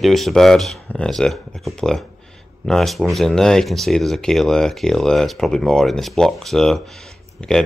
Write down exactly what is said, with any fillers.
do so bad. There's a, a couple of nice ones in there. You can see there's a keel there, keel there. There's probably more in this block. So again,